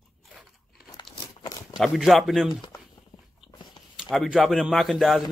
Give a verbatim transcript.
I be dropping them. I be dropping them Macandas